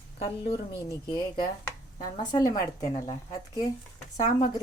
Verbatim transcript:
ಕಲ್ಲೂರು ಮೀನಿಗೆ ಈಗ ನಾನು ಮಸಾಲೆ ಮಾಡ್ತೇನಲ್ಲ ಅದಕ್ಕೆ ಸಾಮಗ್ರಿ